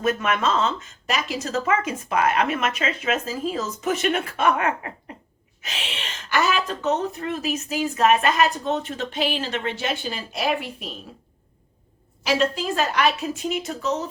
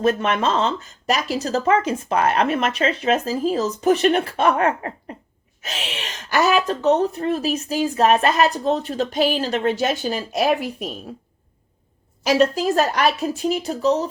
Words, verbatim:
with my mom back into the parking spot. I'm in my church dress and heels pushing a car. I had to go through these things, guys. I had to go through the pain and the rejection and everything. And the things that I continue to go